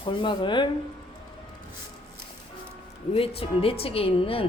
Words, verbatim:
골막을 위측 내측에 있는